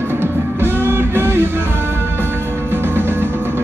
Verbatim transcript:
(no speech)